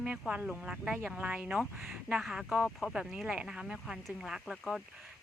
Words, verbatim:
แม่ควานหลงรักได้อย่างไรเนาะนะคะก็เพราะแบบนี้แหละนะคะแม่ควานจึงรักแล้วก็